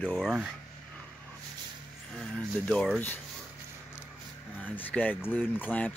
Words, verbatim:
door and the doors. Uh, it's got it glued and clamped